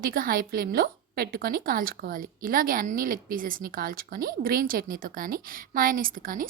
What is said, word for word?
కొద్దిగా హై ఫ్లేమ్లో పెట్టుకొని కాల్చుకోవాలి. ఇలాగే అన్ని లెగ్ పీసెస్ని కాల్చుకొని గ్రీన్ చట్నీతో కానీ మయోనీస్తో కానీ